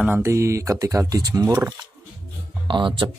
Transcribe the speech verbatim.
nanti ketika dijemur uh, cep